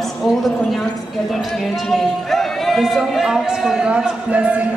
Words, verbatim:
all the Konyaks gathered here today. The song asks for God's blessing